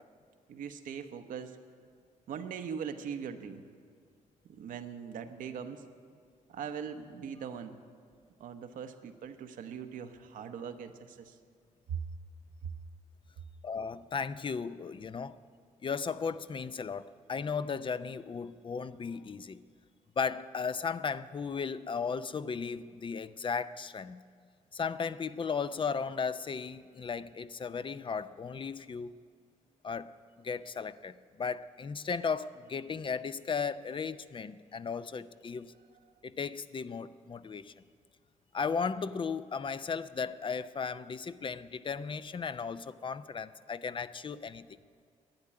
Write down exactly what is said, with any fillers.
If you stay focused, one day you will achieve your dream. When that day comes, I will be the one or the first people to salute your hard work and success. Uh, thank you. You know, your supports means a lot. I know the journey would, won't be easy, but uh, sometime who will also believe the exact strength. Sometimes people also around us say like it's a very hard. Only few are get selected, but instead of getting a discouragement and also it gives it takes the mo- motivation. I want to prove uh, myself that if I am disciplined, determination, and also confidence, I can achieve anything.